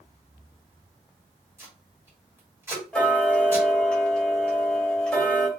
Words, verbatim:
(no speech)